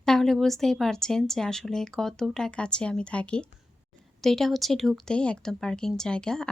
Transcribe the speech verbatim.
তাহলে বুঝতেই পারছেন যে আসলে কতটা কাছে আমি থাকি। তো এটা হচ্ছে ঢুকতে একদম পার্কিং জায়গা।